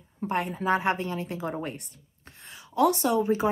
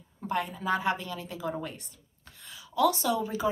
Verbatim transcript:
by not having anything go to waste. Also, regarding